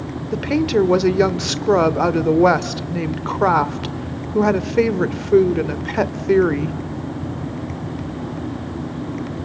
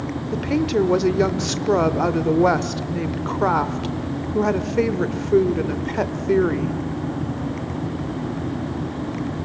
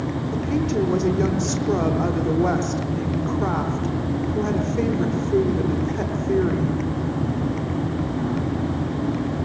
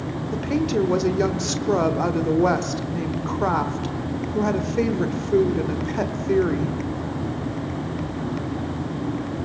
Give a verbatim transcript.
The painter was a young scrub out of the West named Kraft, who had a favorite food and a pet theory.